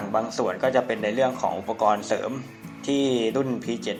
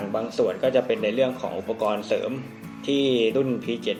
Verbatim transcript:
บางส่วนก็จะเป็นในเรื่องของอุปกรณ์เสริมที่รุ่น พี เจ็ด